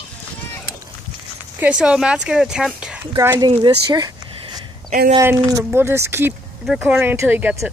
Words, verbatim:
Okay, so Matt's gonna attempt grinding this here, and then we'll just keep recording until he gets it.